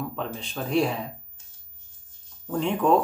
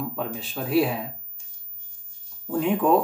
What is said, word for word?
परमेश्वर ही हैं, उन्हीं को